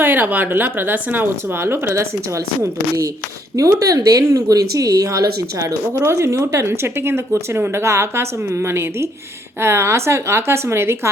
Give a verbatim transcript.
Fire అవార్డుల ప్రదర్శన ఉత్సవాల్లో ప్రదర్శించవలసి ఉంటుంది. న్యూటన్ దేని గురించి ఆలోచించాడు? ఒకరోజు న్యూటన్ చెట్టు కింద కూర్చొని ఉండగా ఆకాశం అనేది ఆశా ఆకాశం అనేది